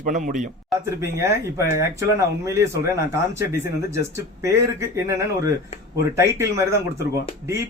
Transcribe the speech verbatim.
பண்ண முடியும். பார்த்துருப்பீங்க. இப்போ ஆக்சுவலாக நான் உண்மையிலேயே சொல்கிறேன், நான் காமிச்ச டிசைன் வந்து ஜஸ்ட் பேருக்கு என்னென்னு ஒரு ஒரு டைட்டில் மாதிரி தான் கொடுத்துருக்கோம். டீப்